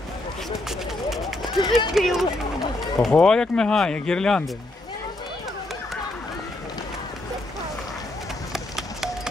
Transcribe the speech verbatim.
Ого, як мигає, як гірлянди.